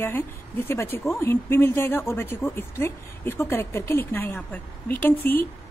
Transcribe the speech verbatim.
है, जिससे बच्चे को हिंट भी मिल जाएगा और बच्चे को इससे इसको करेक्ट करके लिखना है। यहाँ पर वी कैन सी